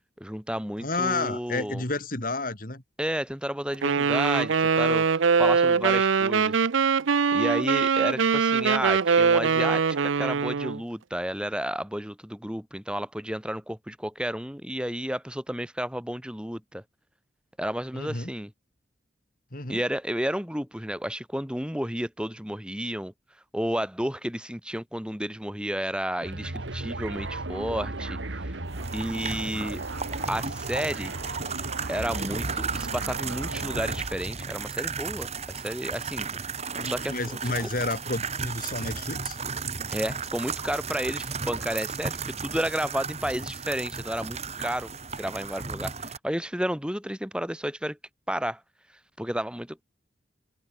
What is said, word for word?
juntar muito Ah, é é diversidade, né? É, tentaram botar diversidade, tentaram falar sobre várias coisas. E aí era tipo assim, ah, tinha uma asiática que era boa de luta, ela era a boa de luta do grupo, então ela podia entrar no corpo de qualquer um, e aí a pessoa também ficava bom de luta. Era mais ou menos Uhum, assim. E uhum. era, e eram grupos, né? Eu acho que quando um morria, todos morriam. Ou a dor que eles sentiam quando um deles morria era indescritivelmente forte. E a série era muito. Se passava em muitos lugares diferentes. Era uma série boa. A série, assim. Só que Mas mas ficou, era pro produção Netflix? é, ficou muito caro pra eles bancarem a série, porque tudo era gravado em países diferentes. Então era muito caro gravar em vários lugares. Aí eles fizeram duas ou três temporadas só e tiveram que parar. Porque tava muito.